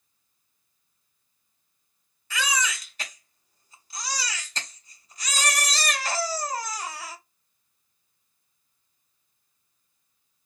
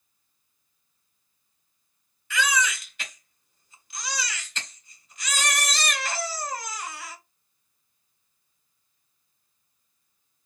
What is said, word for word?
(no speech)